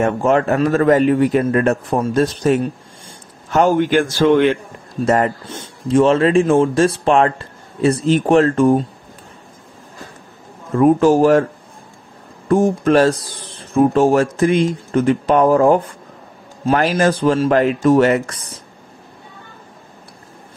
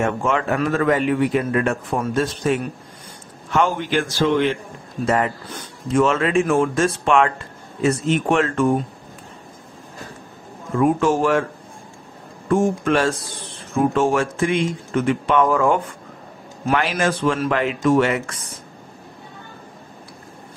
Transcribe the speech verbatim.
We have got another value we can deduct from this thing. How we can show it? That you already know this part is equal to root over two plus root over three to the power of minus one by two x